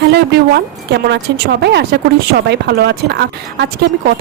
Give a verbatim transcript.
Hello everyone, কেমন আছেন সবাই? আশা করি সবাই ভালো আছেন। আজকে আমি কথা